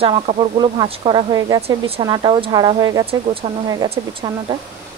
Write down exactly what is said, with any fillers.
জামা কাপড়গুলো ভাঁজ করা হয়ে গেছে, বিছানাটাও ঝাড়া হয়ে গেছে, গোছানো হয়ে গেছে বিছানাটা।